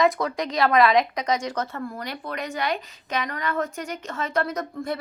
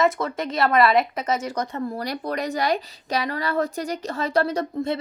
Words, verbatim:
কাজ করতে গিয়ে আমার আর একটা কাজের কথা মনে পড়ে যায়, কেননা হচ্ছে যে হয়তো আমি তো ভেবে